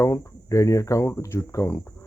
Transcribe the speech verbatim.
Count, Daniel count, Jude count.